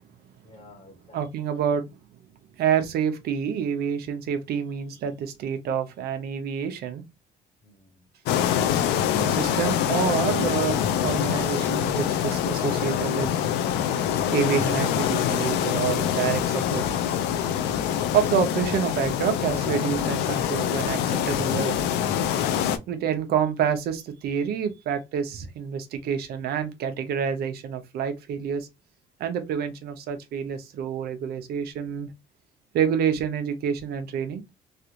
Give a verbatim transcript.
Yeah, Talking exactly. about air safety, aviation safety means that the state of an aviation Hmm. system or uh, organization with risk associated with aviation activities or direct support of the operation of aircraft has reduced and control to an acceptable level. It encompasses the theory, practice, investigation, and categorization of flight failures and the prevention of such failures through regulation, regulation, education, and training.